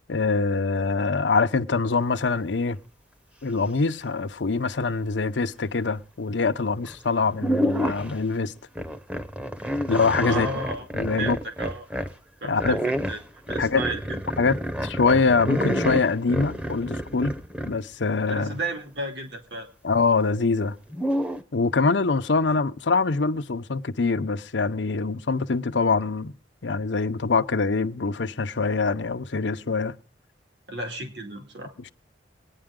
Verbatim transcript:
آه عارف انت نظام مثلا ايه، القميص فوقيه مثلا زي فيست كده، والياقة القميص طالعة من ال- من الفيست، اللي هو حاجة زي زي بوب، عارف. حاجات حاجات شوية، ممكن شوية قديمة اولد سكول، بس انا اه صدقني بحبها جدا فعلا. آه، لذيذة. وكمان القمصان، انا بصراحة مش بلبس قمصان كتير، بس يعني القمصان بتدي طبعا يعني زي بطبع كده ايه، بروفيشنال شوية يعني، او سيريس شوية. لا شيك جدا بصراحه.